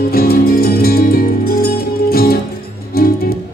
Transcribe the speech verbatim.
(no speech)